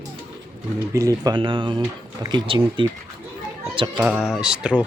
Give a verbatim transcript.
Bili pa ng packaging tape at saka straw.